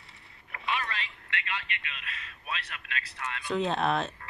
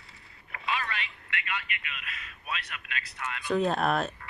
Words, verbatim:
Alright, they got you good. Wise up next time. So yeah, uh,